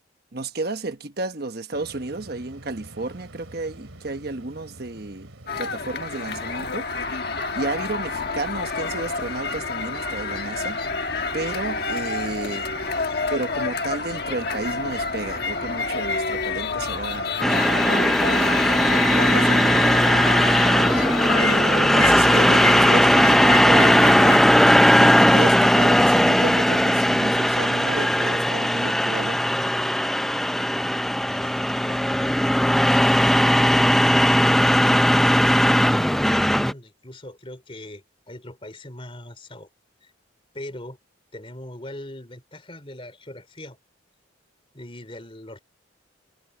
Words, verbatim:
Nos queda cerquitas los de Estados Unidos, ahí en California creo que hay, que hay algunos de plataformas de lanzamiento. Y ha habido mexicanos que han sido astronautas también hasta de la NASA, pero, eh, pero como tal dentro del país no despega. Creo que mucho de nuestro talento se va incluso creo que hay otros países más avanzados, pero tenemos igual ventajas de la geografía y de los